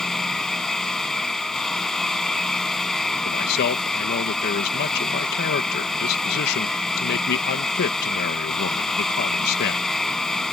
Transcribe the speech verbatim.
For myself, I know that there is much in my character and disposition to make me unfit to marry a woman of the common stamp.